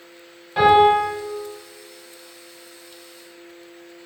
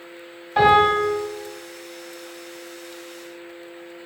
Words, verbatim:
(no speech)